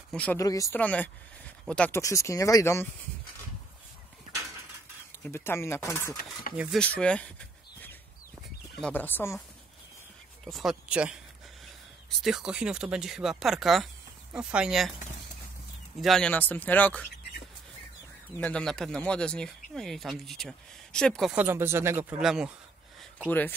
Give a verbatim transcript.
Muszę od drugiej strony, bo tak to wszystkie nie wejdą. Żeby tam i na końcu nie wyszły. Dobra, są. To wchodźcie. Z tych kochinów to będzie chyba parka. No fajnie. Idealnie następny rok. Będą na pewno młode z nich. No i tam widzicie. Szybko wchodzą bez żadnego problemu. Kury.